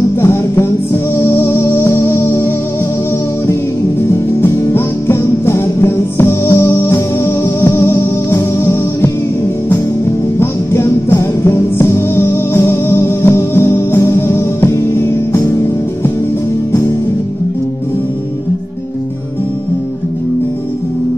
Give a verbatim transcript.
Cantar canzoni, a cantar canzoni, a cantar canzoni.